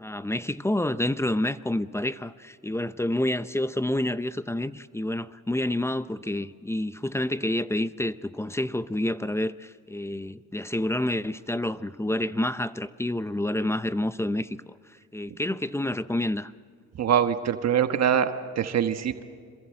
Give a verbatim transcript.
a México dentro de un mes con mi pareja. Y bueno, estoy muy ansioso, muy nervioso también y bueno, muy animado porque, y justamente quería pedirte tu consejo, tu guía para ver, eh, de asegurarme de visitar los, los lugares más atractivos, los lugares más hermosos de México. Eh, ¿qué es lo que tú me recomiendas? Wow, Víctor, primero que nada, te felicito